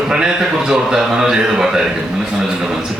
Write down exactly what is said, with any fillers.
പ്രണയത്തെ കുറിച്ച് ഓർത്താൽ മനോജ് ഏത് പാട്ടായിരിക്കും മനോജിന്റെ മനസ്സിൽ?